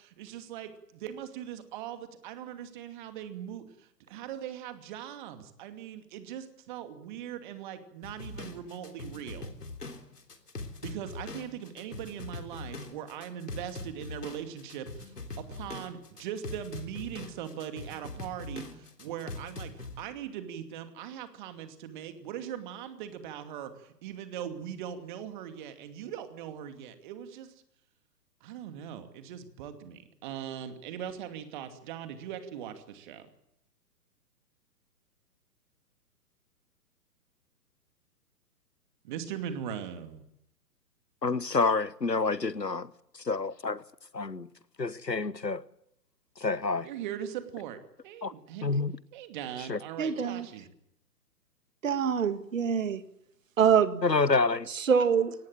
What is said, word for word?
It's just like, they must do this all the time. I don't understand how they move. How do they have jobs? I mean, it just felt weird and like not even remotely real. Because I can't think of anybody in my life where I'm invested in their relationship upon just them meeting somebody at a party where I'm like, I need to meet them. I have comments to make. What does your mom think about her, even though we don't know her yet and you don't know her yet? It was just, I don't know. It just bugged me. Um, anybody else have any thoughts? Don, did you actually watch the show? Mister Monroe. I'm sorry. No, I did not. So I I'm just came to say hi. You're here to support. Hey, hey, mm-hmm. hey Don. Sure. All right, hey, Don. Tashi. Don, yay. Uh, Hello, darling. So